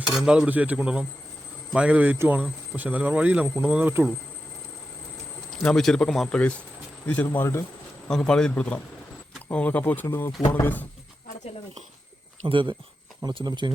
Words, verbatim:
രണ്ടാൾ പിടിച്ച് കയറ്റി കൊണ്ടുവരണം, ഭയങ്കര വെയിറ്റുമാണ്. പക്ഷേ എന്നാലും വേറെ വഴിയില്ല, നമുക്ക് കൊണ്ടുവന്നേ പറ്റുള്ളൂ. ഞാൻ പോയി ചെരുപ്പൊക്കെ മാറട്ടെ ഗൈസ്. ഈ ചെരുപ്പ് മാറിയിട്ട് നമുക്ക് പഴയ ചെരുപ്പെടുത്തണം. അപ്പോൾ നമ്മൾ കപ്പ വെച്ചിട്ട് പോവാണ് ഗൈസ്. അതെ അതെ അടച്ചെല്ലാം വെച്ച്